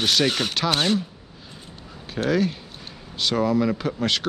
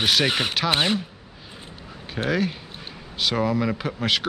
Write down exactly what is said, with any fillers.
For the sake of time. Okay, so I'm going to put my screw